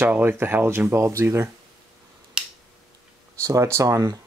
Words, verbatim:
I don't like the halogen bulbs either. So that's on